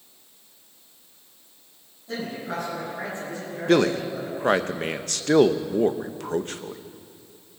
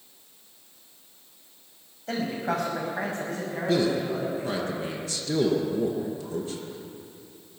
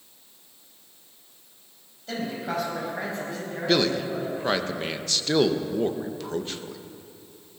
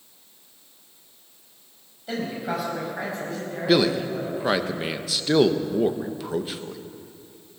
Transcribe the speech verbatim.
Billy, cried the man still more reproachfully.